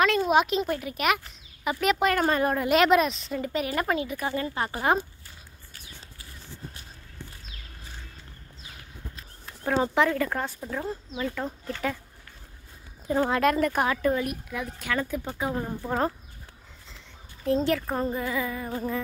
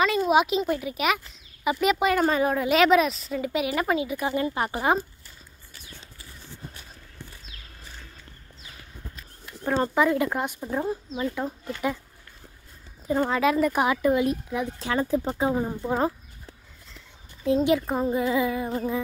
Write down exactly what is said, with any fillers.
Morning walking போயிட்டுருக்கேன். அப்படியே போய் நம்மளோட லேபரர்ஸ் ரெண்டு பேர் என்ன பண்ணிகிட்ருக்காங்கன்னு பார்க்கலாம். அப்புறம் அப்பார் வீட்டை க்ராஸ் பண்ணுறோம், வந்துட்டோம் கிட்ட. நம்ம அடர்ந்த காட்டு வழி, அதாவது கிணத்து பக்கம் நம்ம போகிறோம். எங்கே இருக்காங்க அவங்க?